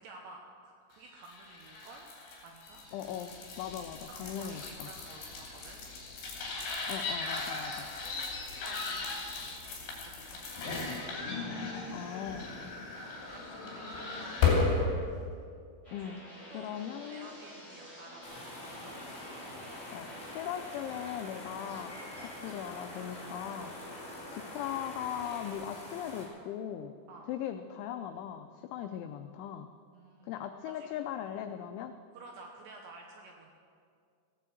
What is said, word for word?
이게 아마 그게 강릉에 있는 걸 아닌가? 어어 맞아 맞아 강릉에 있어. 어어 맞아 맞아. 아. 응 그러면 칠월쯤에 내가 학교를 알아보니까 기타가 뭐 아침에도 있고 되게 다양하다. 시간이 되게 많다. 그냥 아침에 출발할래 그러면? 그러자. 그래야 더 알차게 보인다.